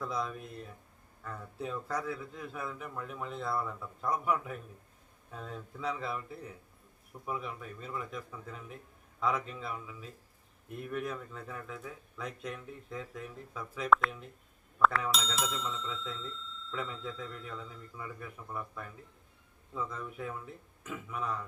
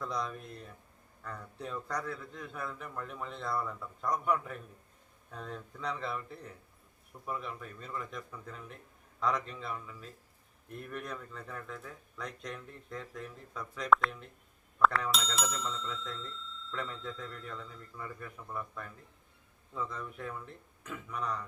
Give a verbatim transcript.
అసలు అవి ఒకసారి రుచి చూసినారంటే మళ్ళీ మళ్ళీ కావాలంటారు. చాలా బాగుంటాయండి. నేను తిన్నాను కాబట్టి సూపర్గా ఉంటాయి. మీరు కూడా చేసుకొని తినండి, ఆరోగ్యంగా ఉండండి. ఈ వీడియో మీకు నచ్చినట్లయితే లైక్ చేయండి, షేర్ చేయండి, సబ్స్క్రైబ్ చేయండి, పక్కనే ఉన్న గంట సింబల్ని ప్రెస్ చేయండి. ఇప్పుడే మేము చేసే వీడియోలన్నీ మీకు నోటిఫికేషన్ కూడా వస్తాయండి. ఇంకొక విషయం అండి, మన